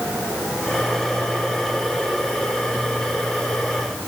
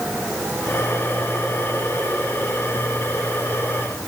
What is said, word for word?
(no speech)